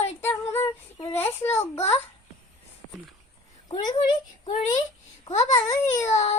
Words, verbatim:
Rest লওক ঘূৰি ঘূৰি ঘূৰি ঘৰ পালোহি।